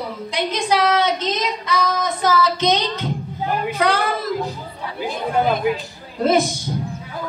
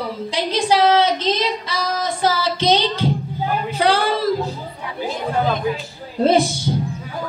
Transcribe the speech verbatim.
Thank you sa gift uh, sa cake from Wish.